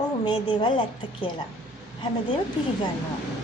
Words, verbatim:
ඔහු මේ දේවල් ඇත්ත කියලා හැමදේම පිළිගන්නවා.